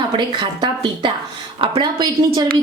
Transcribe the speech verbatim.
આપણે ખાતા પીતા આપણા પેટની ચરબી